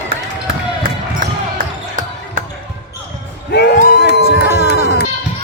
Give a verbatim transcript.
Good job.